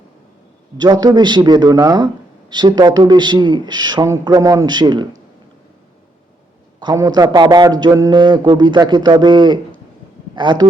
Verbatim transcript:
যত বেশি বেদনা সে তত বেশি সংক্রমণশীল। ক্ষমতা পাবার জন্যে কবিতাকে তবে এত